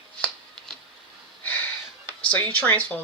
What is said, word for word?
So you transform